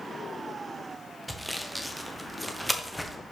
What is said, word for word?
(no speech)